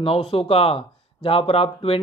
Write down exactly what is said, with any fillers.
नौ सौ का, जहाँ पर आप ट्वेंटी